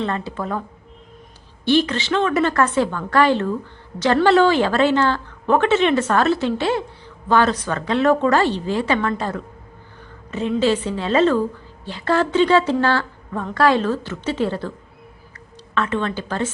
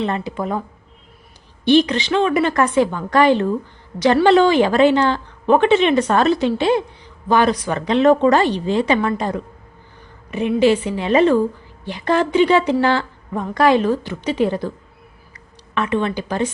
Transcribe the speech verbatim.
లాంటి పొలం. ఈ కృష్ణ ఒడ్డున కాసే వంకాయలు జన్మలో ఎవరైనా ఒకటి రెండు సార్లు తింటే వారు స్వర్గంలో కూడా ఇవే తెమ్మంటారు. రెండేసి నెలలు ఏకాద్రిగా తిన్న వంకాయలు తృప్తి తీరదు. అటువంటి పరిస్థితి